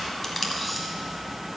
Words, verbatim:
(no speech)